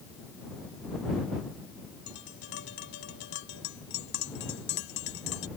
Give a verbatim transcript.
(no speech)